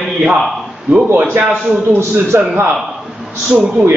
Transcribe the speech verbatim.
意哈，如果加速度是正号，速度也